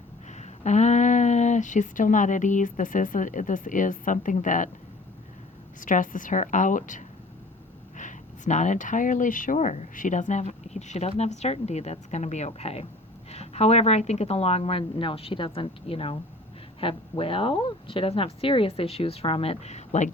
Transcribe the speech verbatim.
Uh, she's still not at ease. This is a, this is something that stresses her out. It's not entirely sure. She doesn't have she doesn't have a certainty that's going to be okay. However, I think in the long run, no, she doesn't, you know, have, well, she doesn't have serious issues from it, like